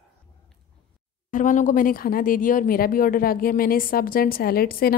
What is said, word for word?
घर वालों को मैंने खाना दे दिया और मेरा भी ऑर्डर आ गया। मैंने सब्ज़ एंड सैलेड से ना